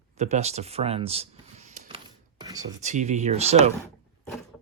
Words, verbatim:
the best of friends. So the T V here. So